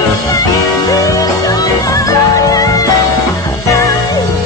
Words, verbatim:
(no speech)